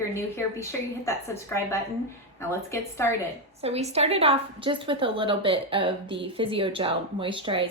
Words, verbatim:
If you're new here, be sure you hit that subscribe button. Now let's get started. So we started off just with a little bit of the Physiogel Moisturize